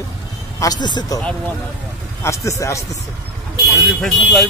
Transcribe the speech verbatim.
আসতেছে তো আসতেছে আসতেছে ফেসবুক লাইভ